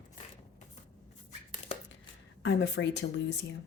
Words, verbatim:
I'm afraid to lose you.